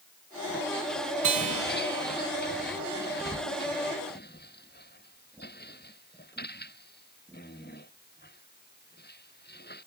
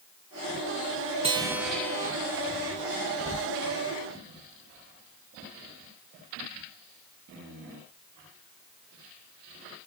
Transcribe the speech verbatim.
(no speech)